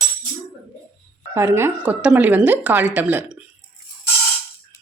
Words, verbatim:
பாருங்கள், கொத்தமல்லி வந்து கால் டம்ளர்.